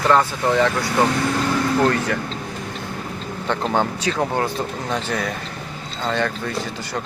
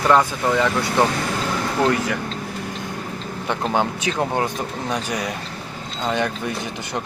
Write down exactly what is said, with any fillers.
trasę, to jakoś to pójdzie. Taką mam cichą po prostu nadzieję. A jak wyjdzie, to się okaże.